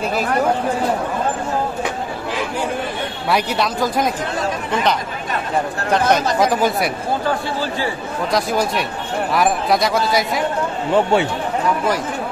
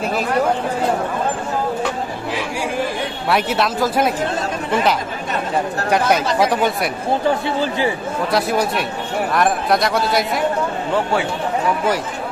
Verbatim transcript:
ভাই কি দাম চলছে নাকি কোনটা? চারটায় কত বলছেন? পঁচাশি বলছে। পঁচাশি বলছে। আর চাচা কত চাইছে? নব্বই। নব্বই।